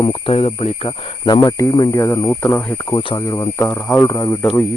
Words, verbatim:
ಮುಕ್ತಾಯದ ಬಳಿಕ ನಮ್ಮ ಟೀಮ್ ಇಂಡಿಯಾದ ನೂತನ ಹೆಡ್ ಕೋಚ್ ಆಗಿರುವಂತಹ ರಾಹುಲ್ ದ್ರಾವಿಡ್ ಅವರು